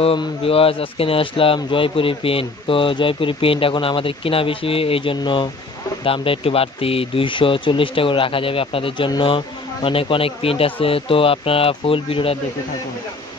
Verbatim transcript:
Viewers আজকে নিয়ে আসলাম Jaipuri print. তো জয়পুরি প্রিন্ট এখন আমাদের কিনা বেশি, এই জন্য দামটা একটু বাড়তি, দুইশো চল্লিশ টাকা করে রাখা যাবে আপনাদের জন্য। অনেক অনেক প্রিন্ট আছে, তো আপনারা ফুল ভিডিওটা দেখে থাকুন।